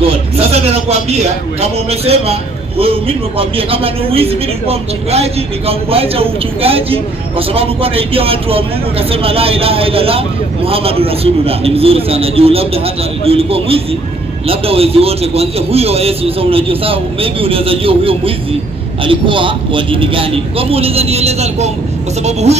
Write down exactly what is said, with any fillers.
Sasa ndio nakwambia kama umesema wewe, mimi nimekwambia kama ni uizi, mimi nilikuwa mchungaji nikauacha uchungaji kwa sababu kwa naidia watu wa Mungu, akasema la ilaha illa Allah Muhammadur Rasulullah. Ni mzuri sana juu labda hata juu ulikuwa mwizi, labda wezi wote kuanzia huyo Yesu. Sasa unajua sawa, maybe unaweza jua huyo mwizi alikuwa wa dini gani. Kama unaweza nieleza alikuwa, kwa sababu huyo